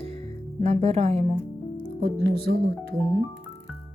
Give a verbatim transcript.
Набираємо одну золоту,